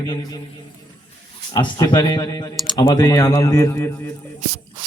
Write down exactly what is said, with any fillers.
আসতে পারে আমাদের এই আনন্দের